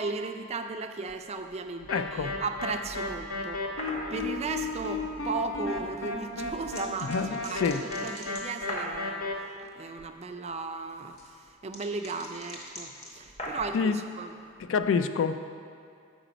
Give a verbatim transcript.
l'eredità della Chiesa ovviamente ecco. apprezzo molto, per il resto poco religiosa, ma sì. la Chiesa è una bella, è un bel legame, ecco. Però è sì, ti capisco.